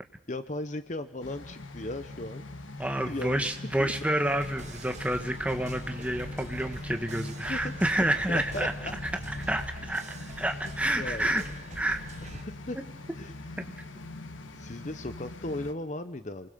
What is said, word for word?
Yapay zeka falan çıktı ya şu an. Abi Yani boş boş ver abi. Muzaffer Zeka bana bilye yapabiliyor mu kedi gözü? yani sizde sokakta oynama var mıydı abi?